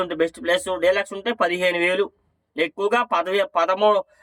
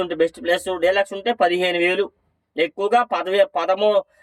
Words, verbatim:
best place deluxe ఉంటే పదిహేను వేలు ఎక్కువగా పదవి పదమూడు